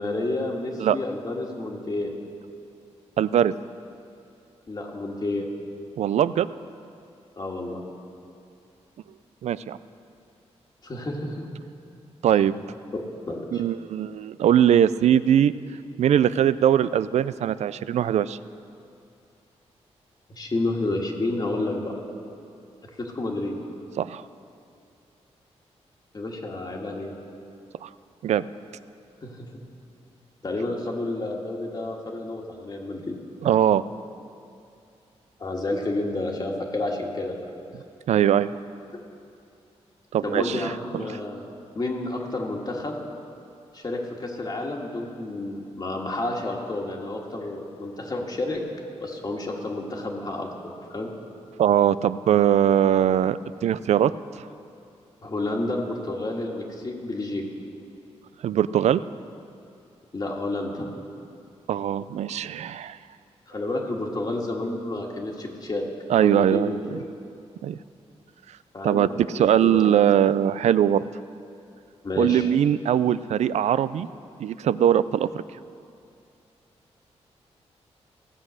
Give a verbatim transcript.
هي ميسي، لا. الفاريز، مونتيال. الفاريز. لا، مونتيال. والله بجد. اه والله. ماشي يا عم. طيب م- قول لي يا سيدي، مين اللي خد الدوري الاسباني سنة ألفين وواحد وعشرين؟ ألفين وواحد وعشرين هقول لك بقى، اتلتيكو مدريد. صح. يا باشا عيب عليك. صح جامد. تقريبا خدوا الدوري ده فرق نقطة عن ريال مدريد. اه. انا زعلت جدا عشان فاكر عشان كده. ايوه ايوه. طب طب قول لي يا ماشي عم، قول لي. مين اكتر منتخب شارك في كأس العالم دون ما ما حققش ارقام؟ يعني هو اكتر منتخب شارك بس هو مش اكتر منتخب محقق ارقام، فاهم؟ اه طب آه، اديني اختيارات. هولندا، البرتغال، المكسيك، بلجيكا. البرتغال. لا، هولندا. اه ماشي. خلي بالك البرتغال زمان ما كانتش بتشارك، ايوه ايوه قليل. ايوه ايوه. طب فاهم؟ هديك سؤال آه، حلو برضه. قول لي، ماشي. مين اول فريق عربي يكسب دوري ابطال افريقيا؟